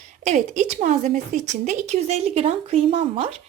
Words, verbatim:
Evet, iç malzemesi için de iki yüz elli gram kıymam var.